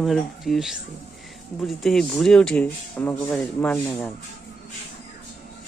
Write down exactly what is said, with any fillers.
আমার বুড়ি উঠছে, বুড়ি তো এই ঘুরে উঠে আমাকে বাড়ির মান্না গান